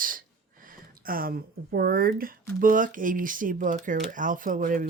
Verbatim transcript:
um, Word book, A B C book, or Alpha, whatever you